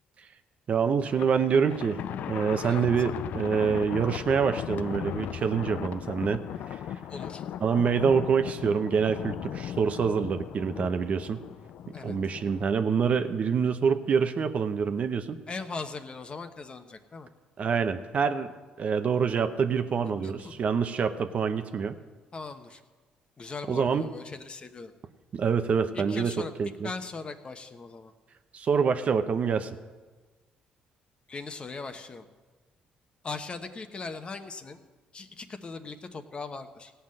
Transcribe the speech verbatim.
Ya Anıl şimdi ben diyorum ki e, senle bir e, yarışmaya başlayalım böyle bir challenge yapalım seninle. Olur. Sana meydan okumak istiyorum. Genel kültür sorusu hazırladık yirmi tane biliyorsun. Evet. on beş yirmi tane. Bunları birbirimize sorup bir yarışma yapalım diyorum. Ne diyorsun? En fazla bilen o zaman kazanacak değil mi? Aynen. Her e, doğru cevapta bir puan alıyoruz. Yanlış cevapta puan gitmiyor. Tamamdır. Güzel O bu arada. zaman Böyle şeyleri seviyorum. evet evet İlk bence kim de çok sonra, ilk keyifli. ben sorarak başlayayım o zaman. Sor başla bakalım gelsin. Birinci soruya başlıyorum. Aşağıdaki ülkelerden hangisinin iki, iki kıtada birlikte toprağı vardır?